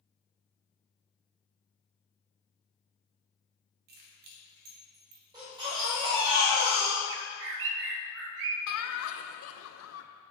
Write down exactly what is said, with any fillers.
(no speech)